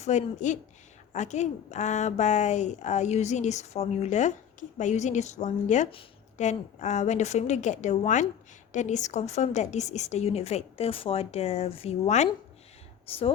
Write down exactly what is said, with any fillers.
it okay uh, by uh, using this formula. Okay, by using this formula, then uh, when the formula get the one, then it's confirmed that this is the unit vector for the V one. So